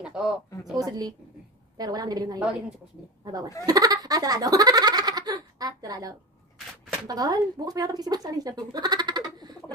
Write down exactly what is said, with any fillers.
na to. Mm-hmm. Supposedly. Pero wala akong nabili ngayon. Bawal din yung supposedly. Ah, bawal. ah, sarado. ah, sarado. Ang tagal. Bukas pa yata magsisipas sa alis na to.